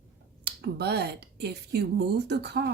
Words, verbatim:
But if you move the car